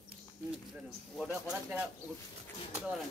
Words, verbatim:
Hmm, udah korak tidak udah